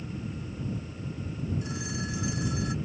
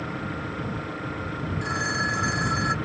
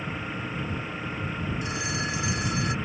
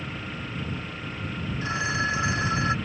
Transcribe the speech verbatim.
(no speech)